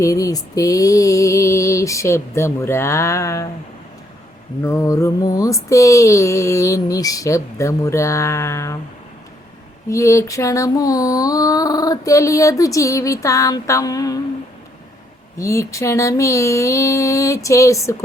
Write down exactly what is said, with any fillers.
తెరిస్తే శబ్దమురా, నోరు మూస్తే నిశ్శబ్దమురా. ఏ క్షణమో తెలియదు జీవితాంతం, ఈ క్షణమే చేసుకు